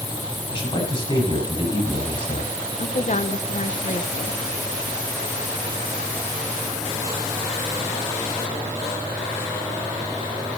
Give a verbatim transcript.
I should like to stay here for the evening, he said. He put down this last bracelet.